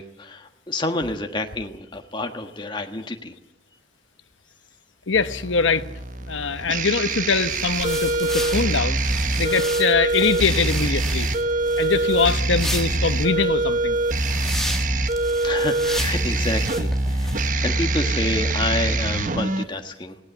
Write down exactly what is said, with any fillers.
Someone is attacking a part of their identity. Yes, you're right. Uh, and you know, if you tell someone to put the phone down, they get uh, irritated immediately, as if you ask them to stop breathing or something. Exactly. And people say I am multitasking.